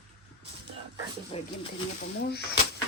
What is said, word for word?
Так, давай, Дім, ти мені поможеш.